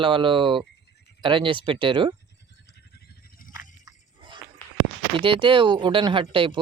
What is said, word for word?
వాళ్ళు అరేంజ్ చేసి పెట్టారు. ఇదైతే వుడెన్ హట్ టైపు.